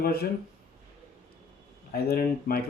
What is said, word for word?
version, either in micro